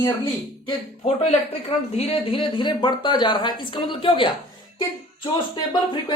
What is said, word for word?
Nearly कि photo electric current धीरे धीरे धीरे बढ़ता जा रहा है। इसका मतलब क्या हो गया कि जो स्टेबल फ्रीक्वेंसी